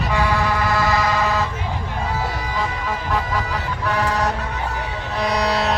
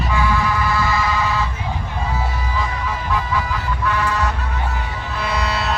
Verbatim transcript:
(no speech)